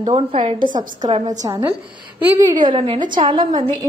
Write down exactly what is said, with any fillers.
Don't forget to subscribe my channel. ఈ వీడియోలో నేను చాలా మంది